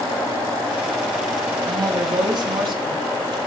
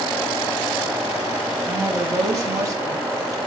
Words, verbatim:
Another rose horse pony.